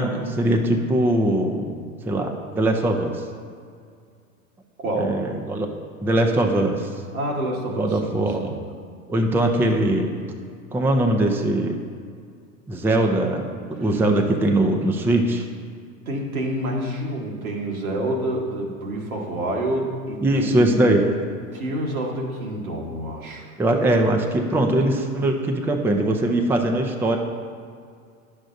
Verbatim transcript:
Seria tipo, sei lá, The Last of Us. Qual? É, God of, The Last of Us. Ah, The Last of God Us. of War. Ou então aquele... Como é o nome desse Zelda? O Zelda que tem no, no Switch? Tem, tem mais de um. Tem o Zelda, The Breath of Wild. E Isso, esse daí. Tears of the Kingdom, eu acho. Eu, é, eu acho que, pronto, eles meio que de campanha, de você ir fazendo a história